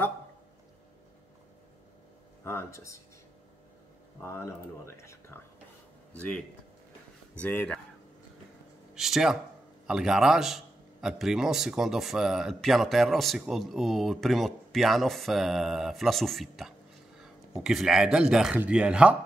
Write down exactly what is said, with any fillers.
ها انت يا سيدي انا غنوريها لك. ها زيد زيد شتيها الكراج البريمو سيكوندو في البيانو تيرا والبريمو بيانو في في لا سوفيتا، وكيف العاده الداخل ديالها